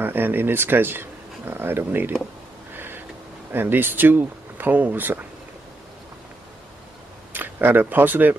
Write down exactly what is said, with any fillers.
uh, and in this case uh, I don't need it. And these two poles are the positive